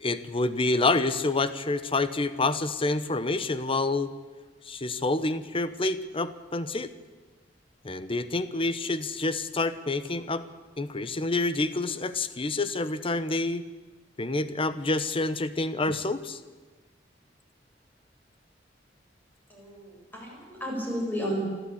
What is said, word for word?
It would be hilarious to watch her try to process the information while she's holding her plate up on it. And do you think we should just start making up increasingly ridiculous excuses every time they bring it up just to entertain ourselves? Absolutely on